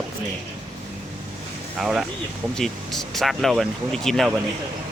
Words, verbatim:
นี่เอาละผมสิซัดแล้วบัดนี้ผมสิกินแล้วบัดนี้